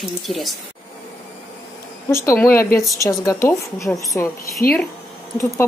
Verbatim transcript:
Интересно. Ну что, мой обед сейчас готов. Уже все, кефир. Тут